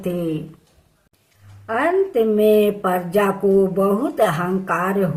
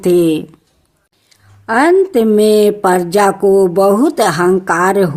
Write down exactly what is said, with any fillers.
थे। अंत में प्रजा को बहुत अहंकार